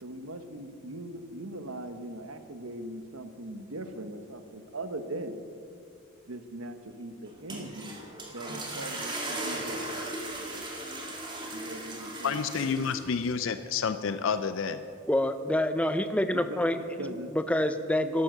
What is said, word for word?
So we must be utilizing or activating something different or something other than this natural ether energy. Why do you say you must be using something other than? Well, that no, he's making a point because that goes